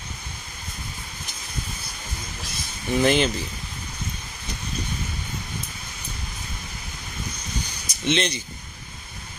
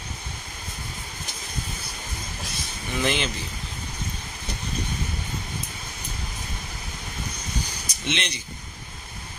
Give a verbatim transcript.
नहीं अभी ले जी।